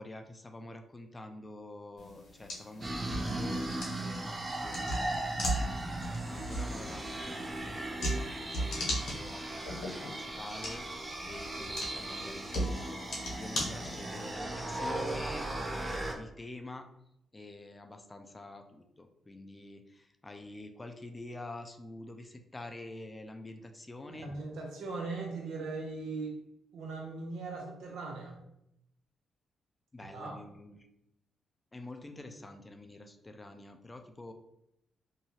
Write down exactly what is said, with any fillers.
che stavamo raccontando, cioè stavamo il tema e abbastanza tutto, quindi hai qualche idea su dove settare l'ambientazione? Ambientazione, ti direi una miniera sotterranea. Ci Bella, sta? mi- è molto interessante la miniera sotterranea, però tipo